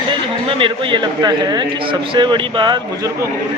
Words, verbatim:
घूमना मेरे को ये लगता है कि सबसे बड़ी बात बुजुर्गों